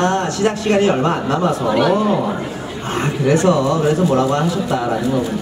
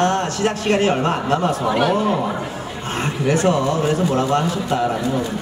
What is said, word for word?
아, 시작 시간이 얼마 안 남아서. 아, 그래서 그래서 뭐라고 하셨다라는 거군요.